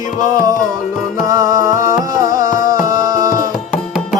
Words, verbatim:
বলো না।